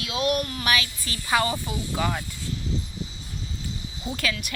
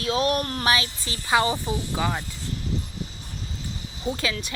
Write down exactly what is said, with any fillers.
the almighty, powerful God who can